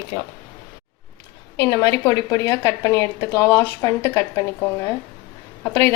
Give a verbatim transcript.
பண்ணிக்கலாம். இந்த மாதிரி பொடி பொடியாக கட் பண்ணி எடுத்துக்கலாம். வாஷ் பண்ணிட்டு கட் பண்ணிக்கோங்க. அப்புறம்